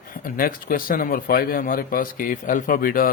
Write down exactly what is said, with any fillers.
next question number five है हमारे पास कि इफ अल्फा बीटा